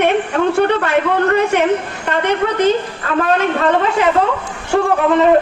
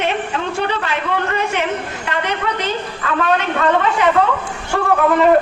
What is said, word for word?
এবং ছোট ভাই বোন রয়েছেন, তাদের প্রতি আমার অনেক ভালোবাসা এবং শুভকামনা।